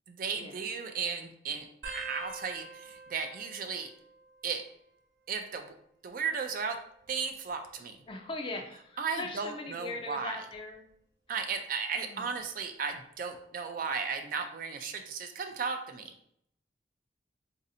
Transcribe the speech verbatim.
They Yeah. do, and and I'll tell you that usually it if the the weirdos are out, they flock to me. Oh, yeah. I There's so don't many know weirdos why. out there. I and I I Mhm. honestly, I don't know why I'm not wearing a shirt that says, "Come talk to me."